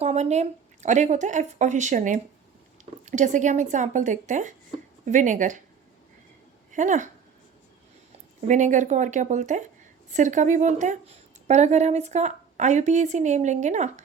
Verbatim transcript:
Common name और एक होता है ऑफिशियल नेम। जैसे कि हम एग्जांपल देखते हैं, विनेगर है ना, विनेगर को और क्या बोलते हैं, सिरका भी बोलते हैं। पर अगर हम इसका आई U P A C name लेंगे ना